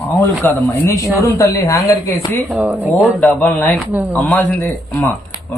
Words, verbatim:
మామూలు కాదమ్మా, ఎన్ని షోరూమ్ తల్లి హ్యాంగర్ కేసి ఫోర్ డబల్ నైన్ అమ్మాల్సిందే అమ్మా.